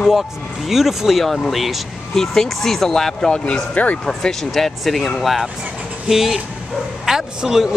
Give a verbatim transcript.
Walks beautifully on leash. He thinks he's a lap dog and he's very proficient at sitting in laps. He absolutely